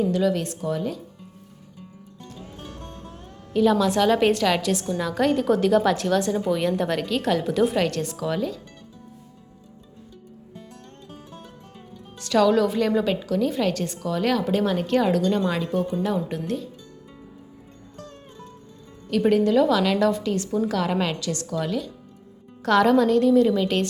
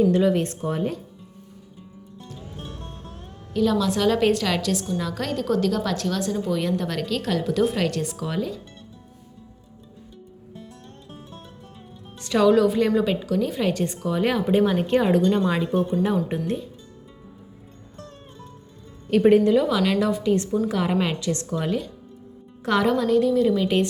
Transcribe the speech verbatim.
ఇందులో వేసుకోవాలి. ఇలా మసాలా పేస్ట్ యాడ్ చేసుకున్నాక ఇది కొద్దిగా పచ్చివాసన పోయేంత వరకు కలుపుతూ ఫ్రై చేసుకోవాలి. స్టవ్ లో ఫ్లేమ్లో పెట్టుకొని ఫ్రై చేసుకోవాలి. అప్పుడే మనకి అడుగున మాడిపోకుండా ఉంటుంది. ఇప్పుడు ఇందులో one and half tea spoon కారం యాడ్ చేసుకోవాలి. కారం అనేది మీరు మీ టేస్ట్